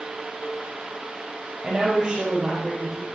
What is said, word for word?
And I will show that with you.